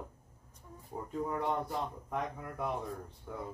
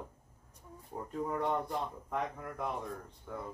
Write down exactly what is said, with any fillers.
for two hundred dollars off at five hundred dollars. So